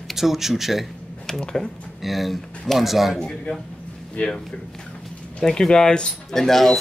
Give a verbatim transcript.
two Chuche. Okay. And one Zangwu. Yeah. Thank you guys. And now